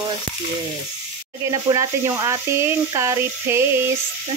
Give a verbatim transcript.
Yes. Lagay na po natin yung ating curry paste.